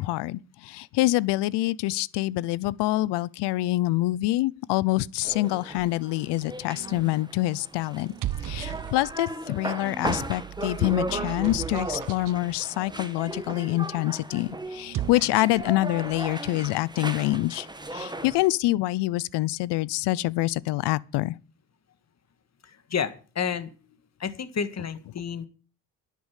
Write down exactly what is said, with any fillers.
part. His ability to stay believable while carrying a movie almost single handedly is a testament to his talent. Plus, the thriller aspect gave him a chance to explore more psychologically intensity, which added another layer to his acting range. You can see why he was considered such a versatile actor. Yeah, and I think Vehicle nineteen